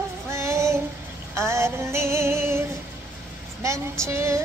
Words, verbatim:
flame, I believe it's meant to